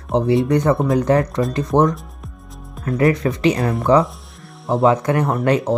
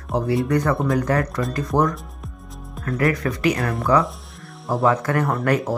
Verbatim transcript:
और wheel base आपको मिलता है twenty four fifty M M का। और बात करें Hyundai